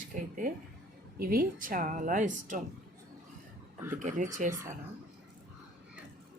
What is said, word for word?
అయితే ఇవి చాలా ఇష్టం, అందుకనే చేశాను.